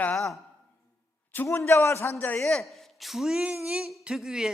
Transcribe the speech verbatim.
죽은 자와 산 자의 주인이 되기 위해